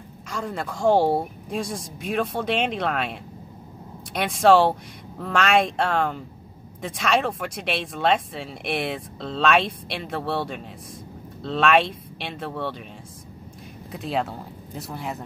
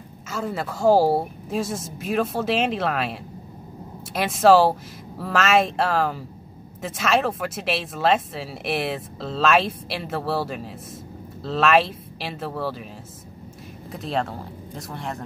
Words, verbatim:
out in the cold, there's this beautiful dandelion. And so my um the title for today's lesson is Life in the Wilderness. Life in the Wilderness. Look at the other one. This one hasn't